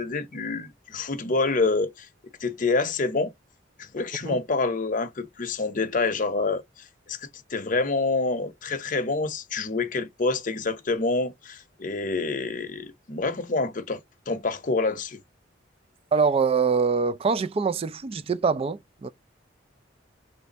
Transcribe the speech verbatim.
faisais du, du football euh, et que tu étais assez bon. Je voulais que tu m'en parles un peu plus en détail. Genre, euh, est-ce que tu étais vraiment très très bon? Si tu jouais quel poste exactement? Et raconte-moi un peu ton, ton parcours là-dessus. Alors, euh, quand j'ai commencé le foot, j'étais pas bon.